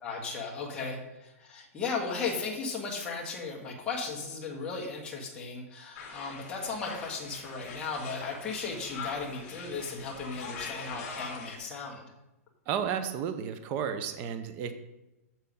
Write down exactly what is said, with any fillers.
Gotcha. Okay. Yeah. Well, hey, thank you so much for answering my questions. This has been really interesting. Um, but that's all my questions for right now. But I appreciate you guiding me through this and helping me understand how a piano makes sound. Oh, absolutely, of course. And if